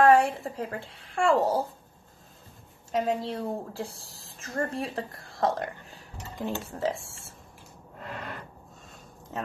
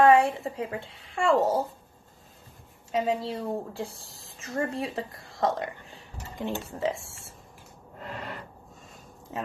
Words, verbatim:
the paper towel, and then you distribute the color. I'm going to use this.